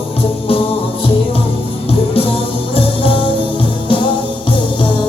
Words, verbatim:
จะมอบชีวิต